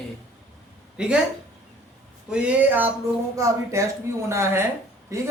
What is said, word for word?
ठीक है। तो ये आप लोगों का अभी टेस्ट भी होना है।